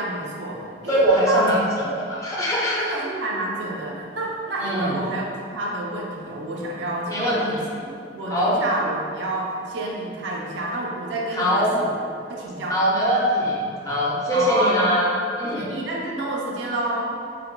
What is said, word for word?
没错。所以我还算蛮准的嘛。真的是还蛮准的。那那因为我还有其他的问题哦，我想要请问老师。我等一下我要先离开一下，那我再跟你再请教。好，没问题。好，谢谢你啦。谢谢你，那就等我时间喽。